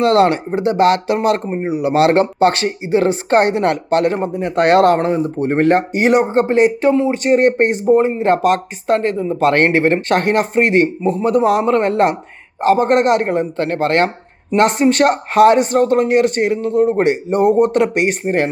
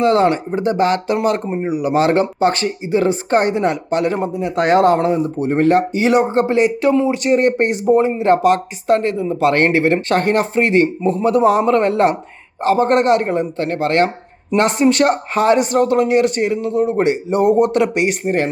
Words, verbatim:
ാണ് ഇവിടുത്തെ ബാറ്റർമാർക്ക് മുന്നിലുള്ള മാർഗം. പക്ഷേ ഇത് റിസ്ക് ആയതിനാൽ പലരും അതിനെ തയ്യാറാവണമെന്ന് പോലുമില്ല. ഈ ലോകകപ്പിൽ ഏറ്റവും മൂർച്ചയേറിയ പേസ് ബോളിംഗ് നിര പാകിസ്ഥാന്റേതെന്ന് പറയേണ്ടി വരും. ഷഹീൻ അഫ്രീദിയും മുഹമ്മദ് ആമിറും എല്ലാം അപകടകാരികളെന്ന് തന്നെ പറയാം. നസീം ഷാ, ഹാരിസ് റൌഫ് തുടങ്ങിയവർ ചേരുന്നതോടുകൂടി ലോകോത്തര പേസ് നിരയാണ്